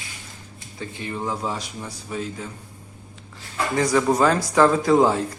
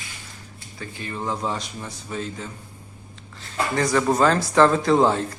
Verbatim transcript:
Такий лаваш у нас вийде. Не забуваємо ставити лайк.